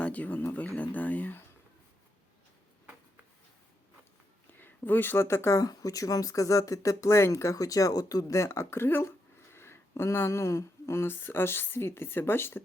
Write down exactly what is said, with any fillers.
Ззаді воно виглядає. Вийшла така, хочу вам сказати, тепленька, хоча отут, де акрил, вона, ну, у нас аж світиться, бачите?